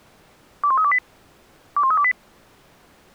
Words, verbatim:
(no speech)